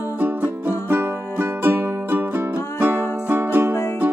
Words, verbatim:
(no speech)